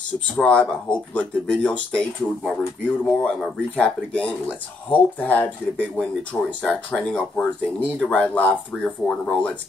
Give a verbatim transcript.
subscribe. I hope you liked the video. Stay tuned for my review tomorrow and my recap of the game. Let's hope the Habs get a big win in Detroit and start trending upwards. They need to rattle off three or four in a row. Let's